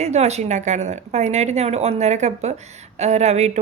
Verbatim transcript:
ദോശ ഉണ്ടാക്കാറുണ്ട്. അപ്പോൾ അതിനായിട്ട് ഞാൻ ഒന്നര കപ്പ് റവ ഇട്ട്